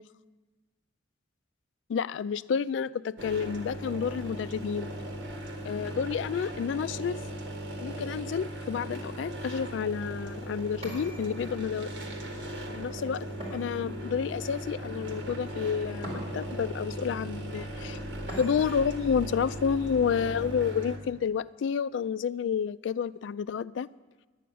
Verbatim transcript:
لأ، مش دوري إن أنا كنت أتكلّم، ده كان دور المُدرّبين. آآ دوري أنا إن أنا أشرف ممكن أنزل في بعض الأوقات أشرف على على المُدرّبين اللي بيدّوا الندوات. في نفس الوقت أنا دوري الأساسي أنا موجودة في المكتب، بابقى مسؤولة عن حضورهم وانصرافهم وهُم موجودين فين دلوقتي وتنظيم الجدول بتاع الندوات ده.